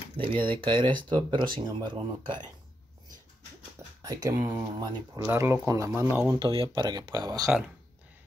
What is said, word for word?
Debía de caer esto, pero sin embargo no cae. Hay que manipularlo con la mano aún todavía para que pueda bajar.